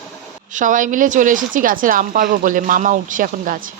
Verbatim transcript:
সবাই মিলে চলে এসেছি গাছের আম পাড়বো বলে। মামা উঠছে এখন গাছে।